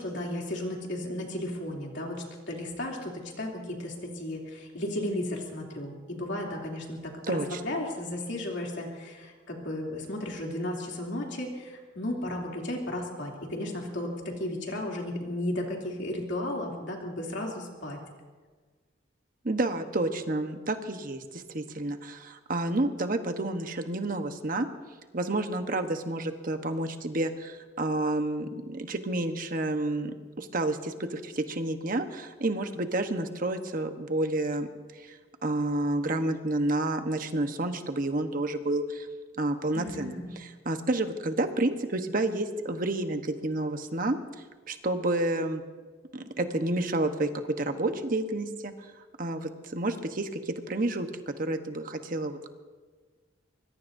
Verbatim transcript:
Да, я сижу на, те- на телефоне, да, вот что-то листаю, что-то читаю, какие-то статьи, или телевизор смотрю. И бывает, да, конечно, так как Точно. расслабляешься, засиживаешься, как бы смотришь уже двенадцать часов ночи, ну, пора выключать, пора спать. И, конечно, в, то- в такие вечера уже ни, ни до каких ритуалов, да, как бы сразу спать. Да, точно, так и есть, действительно. А, ну, давай подумаем насчет дневного сна. Возможно, он правда сможет э, помочь тебе ам, чуть меньше м, усталости испытывать в течение дня и, может быть, даже настроиться более а, грамотно на ночной сон, чтобы и он тоже был а, полноценным. Мгм. А, скажи, вот когда, в принципе, у тебя есть время для дневного сна, чтобы м, это не мешало твоей какой-то рабочей деятельности, а, вот, может быть, есть какие-то промежутки, которые ты бы хотела вот